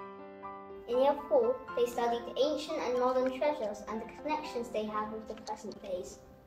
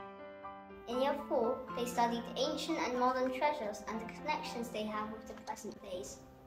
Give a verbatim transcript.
In year four, they studied ancient and modern treasures and the connections they have with the present days.